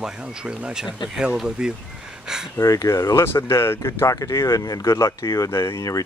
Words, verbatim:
My house real nice. I have a hell of a view. Very good. Well, listen, uh, good talking to you, and, and good luck to you in, the, in your retirement.